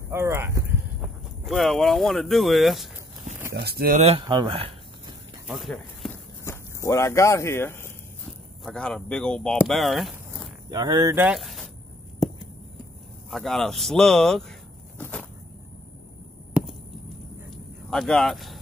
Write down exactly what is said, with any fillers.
All right. Well, what I want to do is, y'all still there? All right. Okay. What I got here, I got a big old ball bearing. Y'all heard that? I got a slug. I got